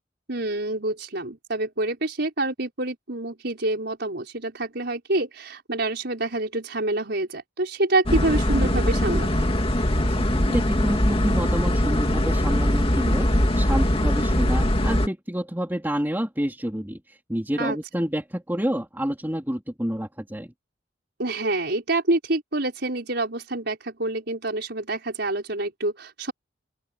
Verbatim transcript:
হুম, বুঝলাম। তবে পরিবেশে কারো বিপরীতমুখী যে মতামত সেটা থাকলে হয় কি, মানে অনেক সময় দেখা যায় একটু ঝামেলা হয়ে যায়। তো সেটা কিভাবে সুন্দরভাবে সামলাবো? এক্ষেত্রে বিপরীতমুখী মতামত সুন্দরভাবে সামলানোর জন্য শান্তভাবে শোনা আর ব্যক্তিগতভাবে না নেওয়া বেশ জরুরি। নিজের আচ্ছা। অবস্থান ব্যাখ্যা করেও আলোচনা গুরুত্বপূর্ণ রাখা যায়। হ্যাঁ, এটা আপনি ঠিক বলেছেন। নিজের অবস্থান ব্যাখ্যা করলে কিন্তু অনেক সময় দেখা যায় আলোচনা একটু